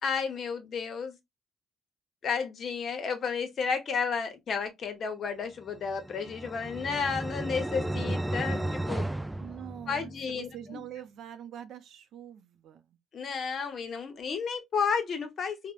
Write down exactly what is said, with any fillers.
Ai, meu Deus. Tadinha, eu falei: "Será que ela que ela quer dar o guarda-chuva dela pra gente?" Eu falei: "Não, não necessita", tipo, Nossa, tadinha, vocês não não levaram guarda-chuva. Não, e não e nem pode, não faz